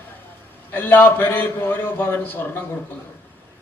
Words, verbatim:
എല്ലാ പേരേൽക്കും ഓരോ പവൻ സ്വർണം കൊടുക്കുന്നത്.